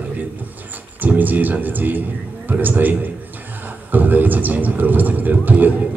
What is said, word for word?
ജിമിജി രഞ്ജിജി പ്രകസ്തായി കവിതായി ചേച്ചി ഉപസ്ഥിതിയുടെ പ്രിയ